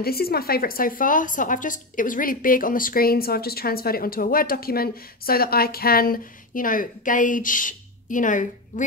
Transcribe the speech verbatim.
This is my favourite so far, so I've just, it was really big on the screen, so I've just transferred it onto a Word document so that I can, you know, gauge, you know,